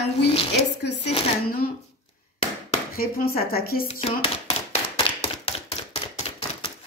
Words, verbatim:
Un oui, est-ce que c'est un non? Réponse à ta question.